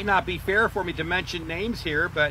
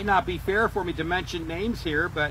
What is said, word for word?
It may not be fair for me to mention names here, but